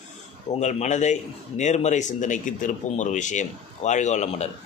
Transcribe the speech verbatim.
உங்கள் மனதை நேர்மறை சிந்தனைக்கு திருப்பும் ஒரு விஷயம். வாழ்க வளமுடன்.